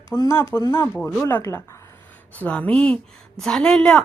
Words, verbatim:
पुन्हा पुन्हा बोलू लागला, स्वामी, झालेल्या